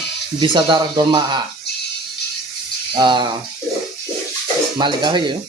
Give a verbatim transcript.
बिसादार दरमा आ मालिका होयो